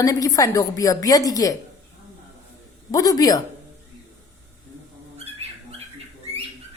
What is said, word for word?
نه بگی فندق بیا بیا دیگه بدو بیا